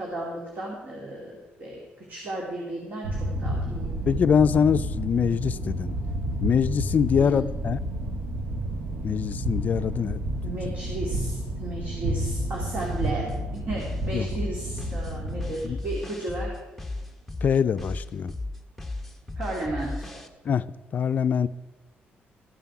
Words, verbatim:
adamlıktan ve güçler birliğinden çok daha iyi. Peki ben sana meclis dedin. Meclisin diğer adı ne? Meclisin diğer adı ne? Meclis, meclis, asemble, meclis nedir? Bir ipucu ver. P ile başlıyor. Parlament. Heh, parlament.